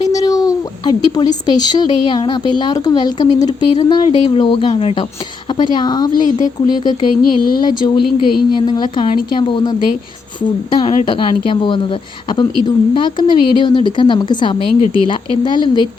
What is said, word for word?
ഇന്നൊരു അടിപൊളി special day ആണ്. അപ്പോൾ എല്ലാവർക്കും വെൽക്കം. ഇന്നൊരു പെരുന്നാൾ ഡേ വ്ളോഗാണ് കേട്ടോ. അപ്പോൾ രാവിലെ ഇതേ കുളിയൊക്കെ കഴിഞ്ഞ് എല്ലാ ജോലിയും കഴിഞ്ഞ് ഞാൻ നിങ്ങളെ കാണിക്കാൻ പോകുന്നത് ഫുഡാണ് കേട്ടോ കാണിക്കാൻ പോകുന്നത്. അപ്പം ഇതുണ്ടാക്കുന്ന വീഡിയോ ഒന്നും എടുക്കാൻ നമുക്ക് സമയം കിട്ടിയില്ല. എന്തായാലും